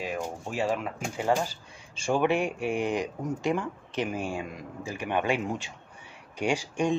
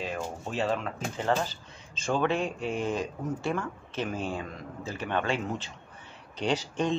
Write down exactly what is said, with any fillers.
Eh, os voy a dar unas pinceladas sobre eh, un tema que me, del que me habláis mucho, que es el